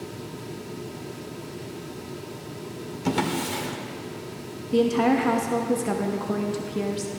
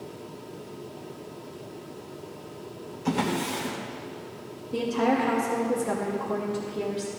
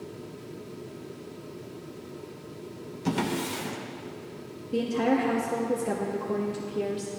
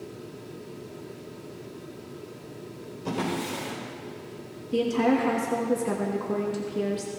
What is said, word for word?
The entire household was governed according to Pierre's